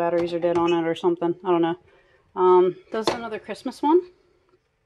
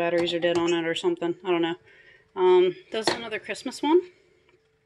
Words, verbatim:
batteries are dead on it or something. I don't know. Um, this is another Christmas one.